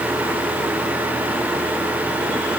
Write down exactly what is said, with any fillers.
(no speech)